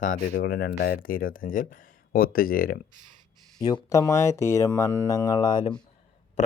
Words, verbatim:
സാധ്യതകളും രണ്ടായിരത്തി ഇരുപത്തഞ്ചിൽ ഒത്തുചേരും. യുക്തമായ തീരുമാനങ്ങളാലും